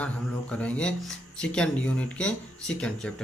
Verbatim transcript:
हम लोग करेंगे सेकेंड यूनिट के सेकेंड चैप्टर।